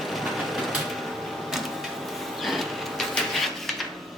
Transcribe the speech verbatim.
(no speech)